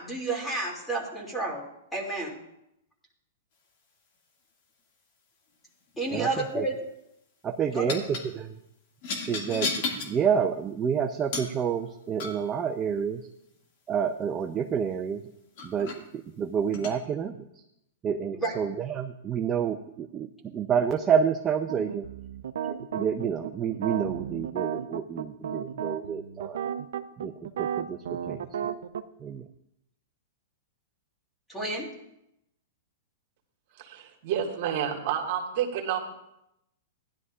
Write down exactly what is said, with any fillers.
Do you have self-control? Amen. Any other person? I think the answer to that is that, yeah, we have self-controls in, in a lot of areas, uh, or different areas, but but we lack in others. And, and right. So now we know, by what's having this conversation, that, you know, we, we know what, we, what we need to do, those that, uh, that, that, that this pertains to. Amen. Twin? Yes, ma'am. I, I'm thinking of